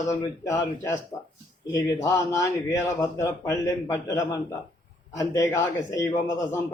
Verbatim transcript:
నృత్యాలు చేస్తా. ఈ విధానాన్ని వీరభద్ర పళ్ళెం పట్టడం అంట. అంతేకాక శైవ మత సంప్రదాయం